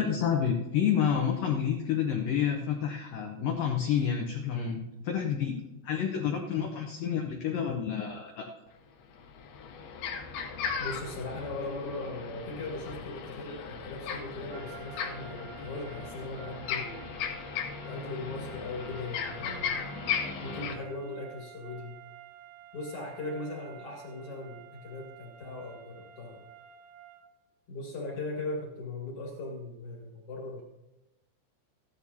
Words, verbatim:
بس أنا ب في م مطعم جديد كده جنبيّا فتح مطعم صيني يعني بشكل عام، فتح جديد، هل أنت جرّبت المطعم الصيني قبل كده والّا لأ؟ بُص الصراحة أنا ولا مرّة كل كده باشوف كل بتتكلم عن أكلات صيني وكده، بس أنا الصراحة ما جرّبتهاش، باحس إن أنا باكل الأكل المصري أوي كده يعني، ممكن باحب برضه الأكل السعودي. بُص هاحكي لك مثلًا عن أحسن مثلًا أكلات كلتها أو جرّبتها. بُص أنا كده، كده كنت مولود أصلًا برّه